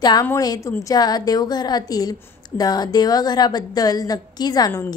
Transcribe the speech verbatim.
त्यामुळे तुमच्या देवघरातील द देवघराबद्दल नक्की जाणून घ्या.